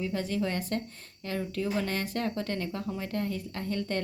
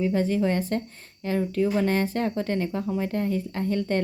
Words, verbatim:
পুৰি ভাজি হৈ আছে, এয়া ৰুটিও বনাই আছে। আকৌ তেনেকুৱা সময়তে আহিল আহিল তেল